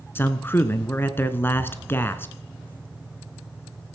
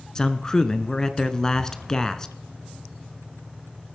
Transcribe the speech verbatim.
Some crewmen were at their last gasp.